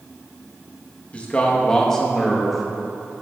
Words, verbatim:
She's got lots of nerve.